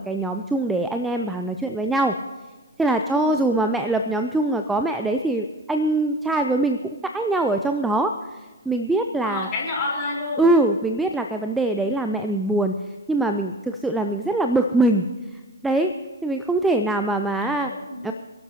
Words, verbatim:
cái nhóm chung để anh em vào nói chuyện với nhau. Thế là cho dù mà mẹ lập nhóm chung là có mẹ đấy thì anh trai với mình cũng cãi nhau ở trong đó. Mình biết là cãi nhau online luôn. Ừ, mình biết là cái vấn đề đấy là mẹ mình buồn, nhưng mà mình thực sự là mình rất là bực mình. Đấy, thì mình không thể nào mà mà